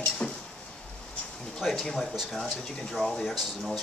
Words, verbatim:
When you play a team like Wisconsin, you can draw all the X's and O's